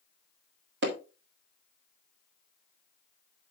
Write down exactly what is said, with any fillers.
(no speech)